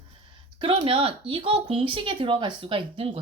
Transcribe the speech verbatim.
그러면 이거 공식에 들어갈 수가 있는 거죠.